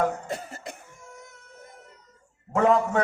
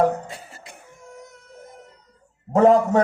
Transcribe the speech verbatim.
block में